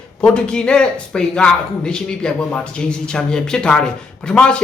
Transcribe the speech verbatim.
ပေါ်တူဂီနဲ့စပိန်ကအခု Nation League ပြိုင်ပွဲမှာတစ်ချိန်စီချန်ပီယံဖြစ်ထားတယ်ပထမ